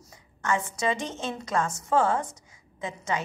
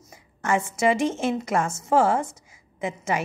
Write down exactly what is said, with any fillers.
I study in class first. The title